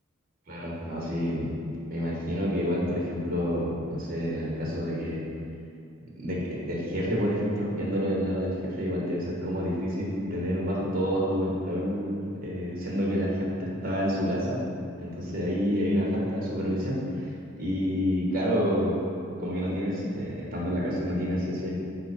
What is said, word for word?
Claro, no, sí, me imagino que igual, por ejemplo, no sé, en el caso de que, de que del jefe, por ejemplo, viéndolo del lado del jefe, igual debe ser como difícil tener bajo todo bajo control, eh, siendo que la gente está en su casa, entonces ahí hay una falta de supervisión. Y claro, como que no tienes, eh, estando en la casa no tienes ese